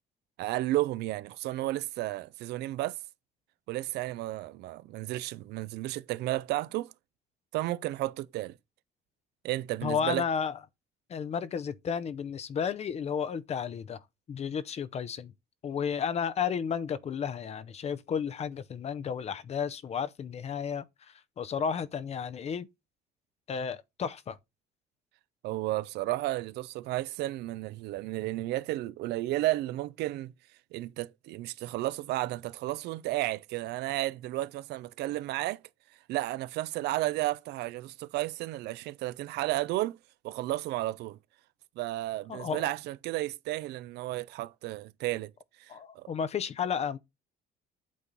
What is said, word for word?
اقل لهم يعني، خصوصا ان هو لسه سيزونين بس، ولسه يعني ما ما ما نزلش ما نزلوش التكمله بتاعته، فممكن نحطه التالت. انت هو بالنسبه لك؟ انا المركز الثاني بالنسبه لي اللي هو قلت عليه ده جوجوتسو كايسن. وانا قاري المانجا كلها، يعني شايف كل حاجه في المانجا والاحداث وعارف النهايه. وصراحه يعني ايه، آه تحفه. هو بصراحه جوجوتسو كايسن من ال... من الانميات القليله اللي ممكن انت ت- مش تخلصه في قعده، انت تخلصه وانت قاعد كده. انا قاعد دلوقتي مثلا بتكلم معاك، لا انا في نفس القعده دي افتح جوجوتسو كايسن ال عشرين تلاتين حلقه دول واخلصهم على طول. فبالنسبه لي عشان كده يستاهل ان هو يتحط تالت. وما فيش حلقه